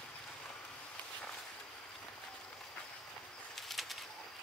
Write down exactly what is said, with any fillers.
(no speech)